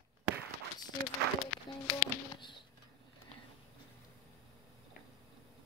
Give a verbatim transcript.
Let's see if we get a angle on this.